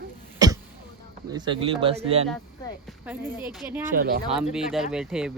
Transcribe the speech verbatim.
सगली बसल्यान. चलो हम भी इधर बैठे